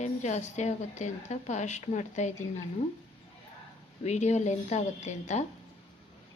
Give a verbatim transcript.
Time ಜಾಸ್ತಿ ಆಗುತ್ತೆ ಅಂತ ಫಾಸ್ಟ್ ಮಾಡ್ತಾ ಇದ್ದೀನಿ ನಾನು, ವಿಡಿಯೋ ಲೆಂತ್ ಆಗುತ್ತೆ ಅಂತ.